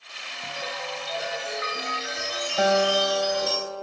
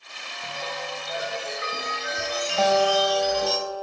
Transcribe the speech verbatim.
(no speech)